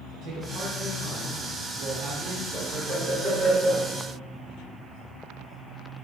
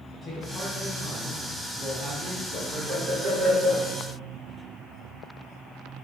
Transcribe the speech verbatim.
Take a part at a time. We'll have you